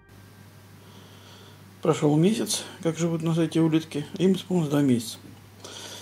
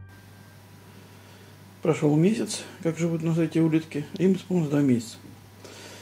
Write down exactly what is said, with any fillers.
Прошел месяц, как живут у нас эти улитки, им исполнилось два месяца.